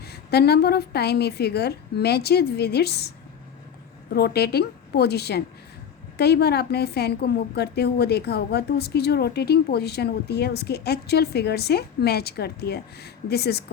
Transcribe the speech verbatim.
The number of time a figure matches with its rotating position. कई बार आपने fan को move करते हुए देखा होगा तो उसकी जो रोटेटिंग पोजीशन होती है उसके एक्चुअल फिगर से मैच करती है. This is